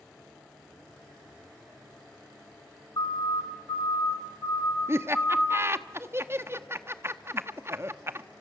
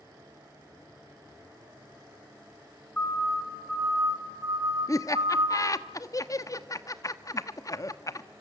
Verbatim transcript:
(no speech)